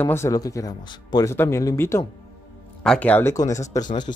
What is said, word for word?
podemos hacer lo que queramos. Por eso también lo invito a que hable con esas personas que